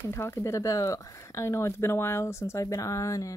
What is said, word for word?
can talk a bit about, I know it's been a while since I've been on, and